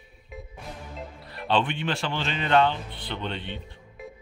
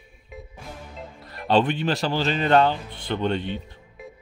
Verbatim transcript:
A uvidíme samozřejmě dál, co se bude dít.